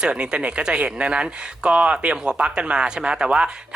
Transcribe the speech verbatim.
เสิร์ชอินเทอร์เน็ตก็จะเห็นดังนั้นก็เตรียมหัวปลั๊กกันมาใช่ไหมแต่ว่า